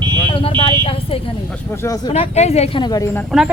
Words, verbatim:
ওনার বাড়িটা হচ্ছে এখানে, এই যে এখানে বাড়ি ওনার।